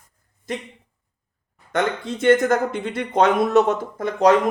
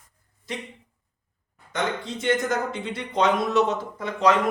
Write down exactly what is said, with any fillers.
ঠিক, তাহলে কি চেয়েছে দেখো টিভিটির ক্রয় মূল্য কত, তাহলে ক্রয় মূল্য